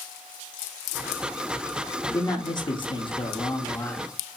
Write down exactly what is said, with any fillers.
Did not miss these things for a long while.